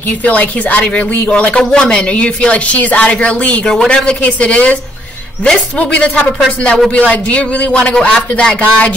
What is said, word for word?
you feel like he's out of your league, or like a woman, or you feel like she's out of your league, or whatever the case it is, this will be the type of person that will be like, do you really want to go after that guy?